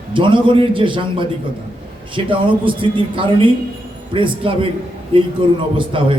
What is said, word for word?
জনগণের যে সাংবাদিকতা সেটা অনুপস্থিতির কারণেই প্রেস ক্লাবের এই করুণ অবস্থা হয়েছে।